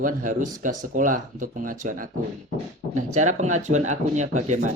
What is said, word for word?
harus ke sekolah untuk pengajuan akun. Nah, cara pengajuan akunnya bagaimana?